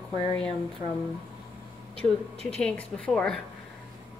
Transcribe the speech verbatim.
aquarium from two, two tanks before.